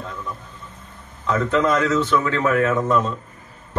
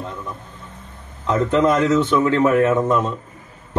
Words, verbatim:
കാരണം അടുത്ത നാല് ദിവസവും കൂടി മഴയാണെന്നാണ്